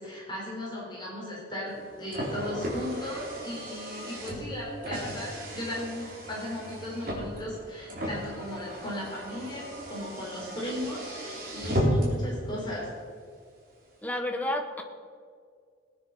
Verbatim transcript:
así nos obligamos a estar, eh, todos juntos y y pues sí, la la verdad, yo también pasé momentos muy bonitos, tanto como la con la familia, como con los primos, y hicimos muchas cosas. La verdad,